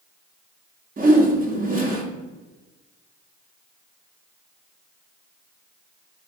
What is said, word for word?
(no speech)